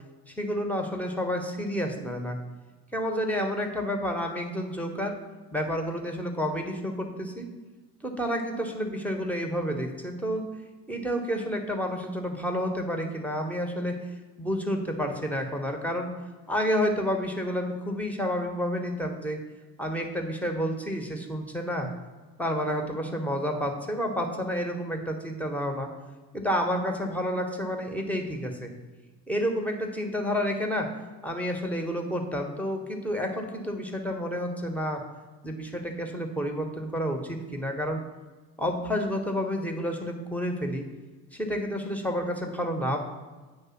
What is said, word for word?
সেগুলো না আসলে সবাই সিরিয়াস নেয় না। কেমন জানি এমন একটা ব্যাপার, আমি একজন জোকার, ব্যাপারগুলো নিয়ে আসলে কমেডি শো করতেছি। তো তারা কিন্তু আসলে বিষয়গুলো এভাবে দেখছে। তো এটাও কি আসলে একটা মানুষের জন্য ভালো হতে পারে কিনা? আমি আসলে বুঝে উঠতে পারছি না এখন আর। কারণ আগে হয়তোবা বিষয়গুলো আমি খুবই স্বাভাবিকভাবে নিতাম যে, আমি একটা বিষয় বলছি, সে শুনছে না। তার মানে হয়তোবা সে মজা পাচ্ছে বা পাচ্ছে না, এরকম একটা চিন্তা ধারণা। কিন্তু আমার কাছে ভালো লাগছে মানে এটাই ঠিক আছে। এরকম একটা চিন্তাধারা রেখে না আমি আসলে এগুলো করতাম। তো কিন্তু এখন কিন্তু বিষয়টা মনে হচ্ছে না যে বিষয়টাকে আসলে পরিবর্তন করা উচিত কিনা? কারণ অভ্যাসগতভাবে যেগুলো আসলে করে ফেলি সেটা কিন্তু আসলে সবার কাছে ভালো না